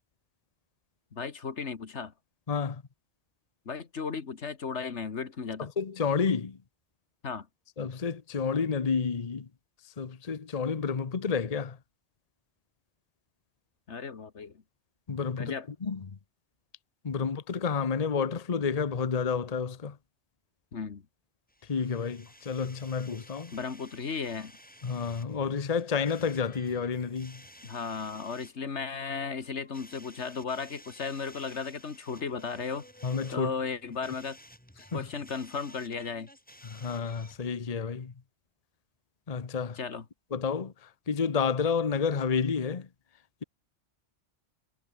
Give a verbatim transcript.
भाई छोटी नहीं पूछा। हाँ। भाई चौड़ी पूछा है, चौड़ाई में, विड्थ में ज्यादा। सबसे चौड़ी। हाँ। सबसे चौड़ी नदी। सबसे चौड़ी ब्रह्मपुत्र है क्या? अरे वाह भाई। ब्रह्मपुत्र। गजब। ब्रह्मपुत्र का, हाँ मैंने वाटर फ्लो देखा है, बहुत ज्यादा होता है उसका। हम्म। ठीक है भाई, चलो अच्छा मैं पूछता हूँ। ब्रह्मपुत्र ही है। हाँ, और ये शायद चाइना तक जाती है और ये नदी। हाँ, और इसलिए मैं इसलिए तुमसे पूछा दोबारा कि कुछ, शायद मेरे को लग रहा था कि तुम छोटी बता रहे हो। हाँ मैं छोट तो एक बार मैं क्वेश्चन कंफर्म कर लिया जाए। हाँ सही किया भाई। अच्छा, चलो। बताओ कि जो दादरा और नगर हवेली है